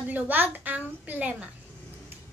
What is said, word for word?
Magluwag ang plema.